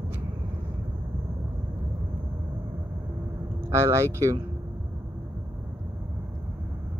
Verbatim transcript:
I like you.